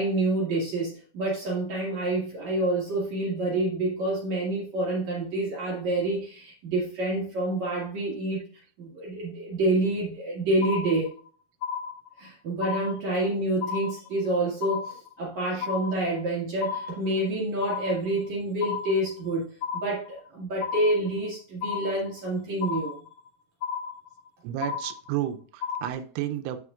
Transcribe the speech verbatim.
new dishes, but sometimes i i also feel worried because many foreign countries are very different from what we eat daily daily day. But I'm trying new things is also apart from the adventure. Maybe not everything will taste good, but but at least we learn something new. That's true. I think the